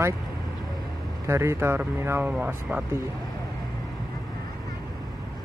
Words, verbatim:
naik dari Terminal Maspati.